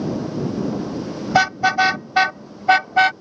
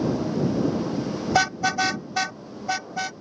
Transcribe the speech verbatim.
(no speech)